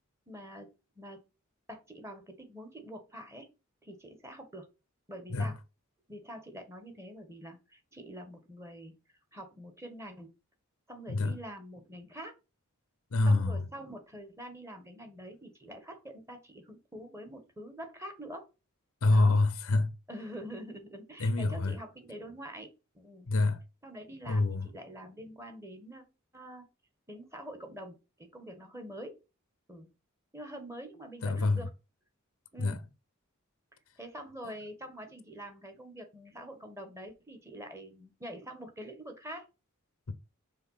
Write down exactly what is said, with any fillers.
mà mà đặt chị vào cái tình huống chị buộc phải ấy, thì chị sẽ học được. Bởi vì sao? Dạ. Vì sao chị lại nói như thế? Bởi vì là chị là một người học một chuyên ngành, xong rồi đi Dạ. làm một ngành khác, xong rồi À. sau một thời gian đi làm cái ngành đấy thì chị lại phát hiện ra chị hứng thú với một thứ rất khác nữa. Ồ. Đó. Dạ. Em Ngày hiểu trước chị rồi. học kinh tế đối ngoại. Ừ. Dạ. Sau đấy đi làm thì Ồ. chị lại làm liên quan đến ờ, đến xã hội cộng đồng, cái công việc nó hơi mới. Ừ. Nhưng mà hơi mới nhưng mà mình Dạ vẫn học vâng. được. Ừ. Dạ. Thế xong rồi trong quá trình chị làm cái công việc xã hội cộng đồng đấy thì chị lại nhảy sang một cái lĩnh vực khác.